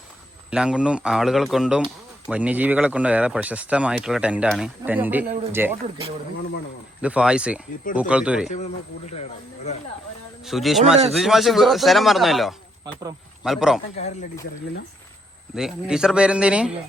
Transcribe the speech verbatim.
എല്ലാം കൊണ്ടും ആളുകൾ കൊണ്ടും വന്യജീവികളെ കൊണ്ടും ഏറെ പ്രശസ്തമായിട്ടുള്ള ടെന്റാണ് ടെന്റ് ജെ. ഇത് ഫായിസ് പൂക്കളത്തൂര്. സുജീഷ് മാഷ് സുജീഷ് മാഷ് സ്ഥലം പറഞ്ഞല്ലോ, മലപ്പുറം. ഇത് ടീച്ചർ പേരെന്തേനി?